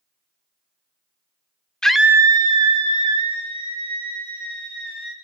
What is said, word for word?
(no speech)